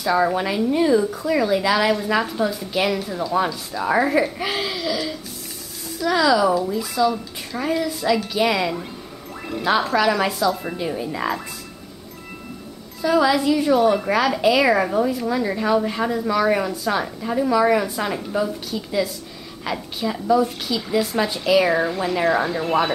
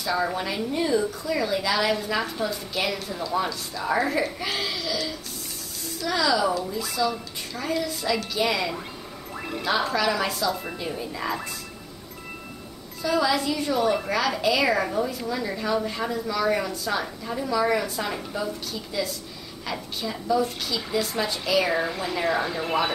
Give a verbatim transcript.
star when I knew clearly that I was not supposed to get into the launch star. So, we shall try this again. I'm not proud of myself for doing that. So, as usual, grab air. I've always wondered how how does Mario and Sonic, how do Mario and Sonic both keep this, had both keep this much air when they're underwater?